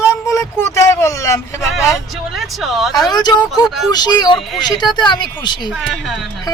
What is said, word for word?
বলে কোথায় বললাম হে বাবা, জ্বলেছ। আমি বলছি ও খুব খুশি, ওর খুশিটাতে আমি খুশি।